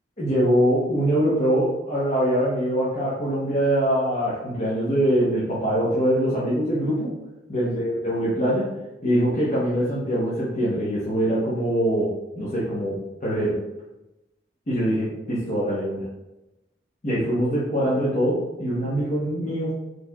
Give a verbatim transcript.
Llegó un europeo, a- había venido acá a Colombia al cumpleaños de- del papá de otro de los amigos del grupo, del de, de Voleibol Playa, y dijo que Camino de Santiago en septiembre, y eso era como, no sé, como febrero. Y yo dije, listo, hágale una. Y ahí fuimos decorando de todo, y un amigo mío